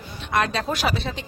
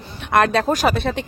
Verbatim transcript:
আর দেখো সাথে সাথে